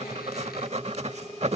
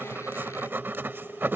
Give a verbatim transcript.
(no speech)